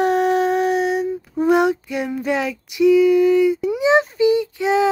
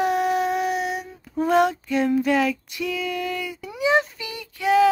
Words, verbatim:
Welcome back to Nuffy Cat.